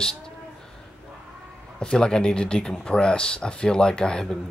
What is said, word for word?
I feel like I need to decompress. I feel like I have been